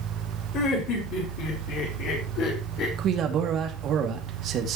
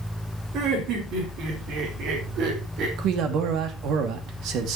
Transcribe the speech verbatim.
Quila Borat Orat, said